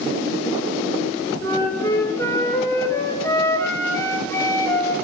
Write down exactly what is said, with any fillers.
(no speech)